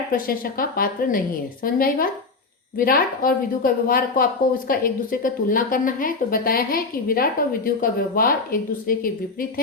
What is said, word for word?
प्रशंसा का पात्र नहीं है। समझ में आई बात। विराट और विदु का व्यवहार को आपको उसका एक दूसरे का तुलना करना है। तो बताया है कि विराट और विदु का व्यवहार एक दूसरे के विपरीत है।